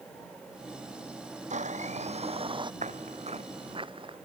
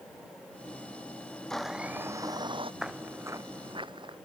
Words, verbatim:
(no speech)